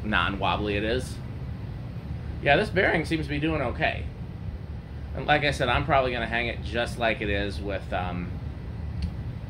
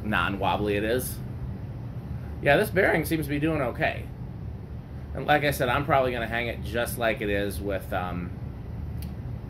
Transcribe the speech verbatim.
non-wobbly it is. Yeah, this bearing seems to be doing okay. And like I said, I'm probably going to hang it just like it is with um,